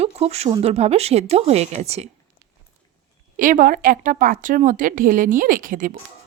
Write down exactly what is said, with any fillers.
খুব সুন্দরভাবে সেদ্ধ হয়ে গেছে। এবার একটা পাত্রের মধ্যে ঢেলে নিয়ে রেখে দেব।